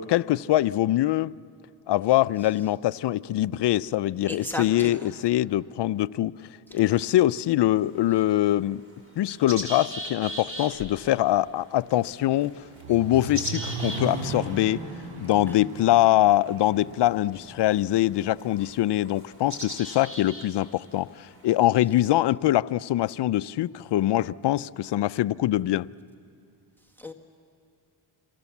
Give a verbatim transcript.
Quel que soit, il vaut mieux avoir une alimentation équilibrée, ça veut dire essayer, essayer de prendre de tout. Et je sais aussi, le, le, plus que le gras, ce qui est important, c'est de faire a, a, attention aux mauvais sucres qu'on peut absorber dans des plats, dans des plats industrialisés, déjà conditionnés. Donc je pense que c'est ça qui est le plus important. Et en réduisant un peu la consommation de sucre, moi je pense que ça m'a fait beaucoup de bien.